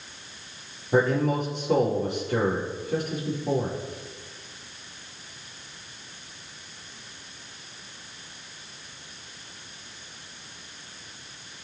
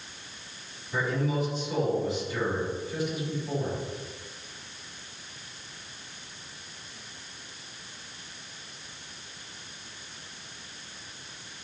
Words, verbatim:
Her inmost soul was stirred, just as before.